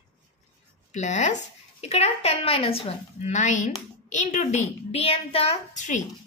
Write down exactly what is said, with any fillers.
plus ఇక్కడ ten minus one nine into d d ఎంత three